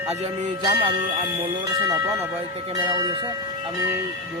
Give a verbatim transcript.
আজি আমি যাম আৰু মলৰ আছে নাপাওঁ নাপায় এতিয়া কেমেৰা কৰি আছে আমি